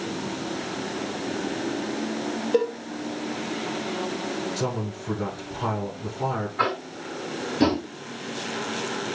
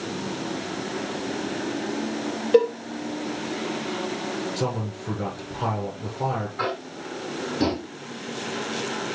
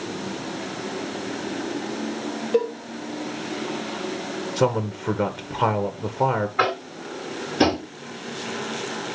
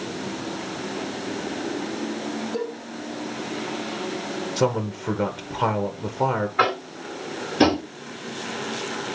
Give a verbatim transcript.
Someone forgot to pile up the fire.